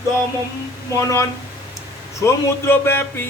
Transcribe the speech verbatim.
দমনন সমুদ্রব্যাপী